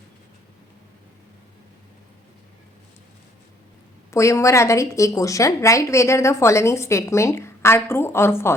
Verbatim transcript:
पोएमवर आधारित एक question. Write whether the following statement R true or false.